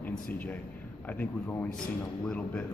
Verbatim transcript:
in C J. I think we've only seen a little bit